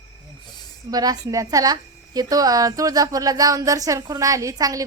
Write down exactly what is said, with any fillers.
बरं असं द्या. चला हे तो तुळजापूरला जाऊन दर्शन करून आली, चांगली